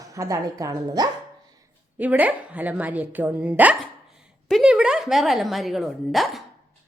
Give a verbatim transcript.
അതാണ് ഈ കാണുന്നത്. ഇവിടെ അലമാരിയൊക്കെ ഉണ്ട്. പിന്നെ ഇവിടെ വേറെ അലമാരികളുണ്ട്.